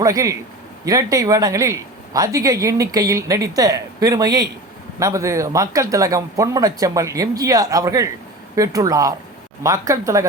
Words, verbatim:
உலகில் இரட்டை வேடங்களில் அதிக எண்ணிக்கையில் நடித்த பெருமையை நமது மக்கள் திலகம் பொன்மனச் செம்மல் எம்ஜிஆர் அவர்கள் பெற்றுள்ளார். மக்கள் திலக